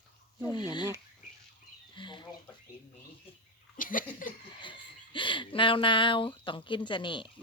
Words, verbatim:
ยุ่งอย่างเนี้ยนาวๆต้องกินจะนี่